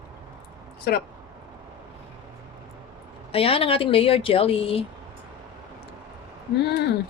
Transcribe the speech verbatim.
Sarap. Ayan ang ating layer jelly. Mmm.